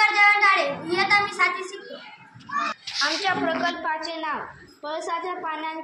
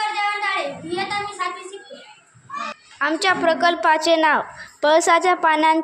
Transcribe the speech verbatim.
आमच्या प्रकल्पाचे नाव पळसाच्या पानांचे